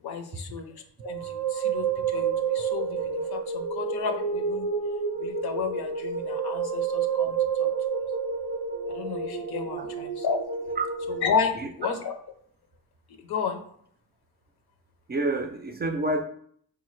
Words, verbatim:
Why is it so rich? Sometimes you would see those pictures, it would be so vivid. In fact, some cultural people even believe that when we are dreaming, our ancestors come to talk to us. I don't know if you get what I'm trying to say. So why what's go on? Yeah, he said why?